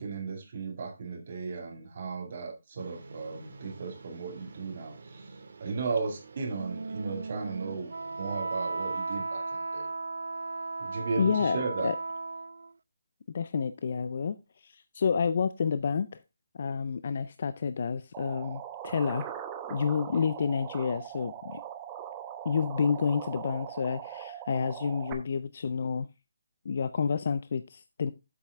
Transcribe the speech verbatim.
industry back in the day and how that sort of um, differs from what you do now. Uh, You know, I was keen on, you know, trying to know more about what you did back in the day. Would you be able to Yeah, share that? uh, definitely I will. So I worked in the bank, um, and I started as um, teller. You lived in Nigeria, so you, you've been going to the bank, so I, I assume you'll be able to know you are conversant with the